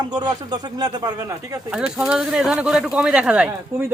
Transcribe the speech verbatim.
গরু আসলে দর্শক মিলাতে পারবে না, ঠিক আছে? আসলে সচরাচর এই ধরনের গরু একটু কমই দেখা যায়।